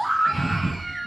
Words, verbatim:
(no speech)